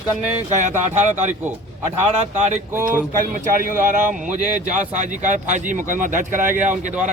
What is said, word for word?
करने गया था अठारह तारीख को अठारह तारीख को कर्मचारियों द्वारा मुझे जालसाजी का फर्जी मुकदमा दर्ज कराया गया। उनके द्वारा